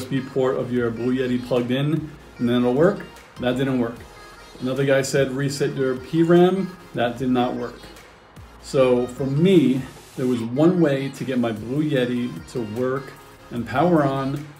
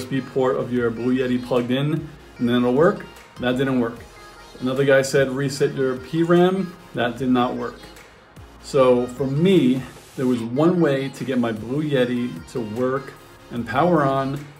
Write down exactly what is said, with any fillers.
U S B port of your Blue Yeti plugged in, and then it'll work. That didn't work. Another guy said reset your P RAM. That did not work. So for me, there was one way to get my Blue Yeti to work and power on